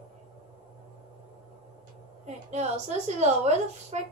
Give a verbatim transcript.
Right, no, so this is go. Where the frick